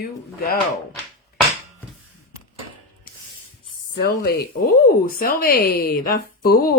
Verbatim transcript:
You go. Sylvie. Ooh, Sylvie, the Fool.